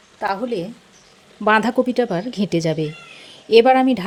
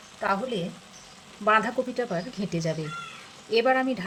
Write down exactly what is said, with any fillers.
তাহলে বাঁধাকপিটা আবার ঘেঁটে যাবে। এবার আমি